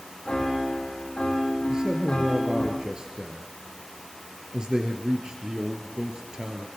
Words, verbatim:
He said no more about it just then, as they had reached the old ghost town of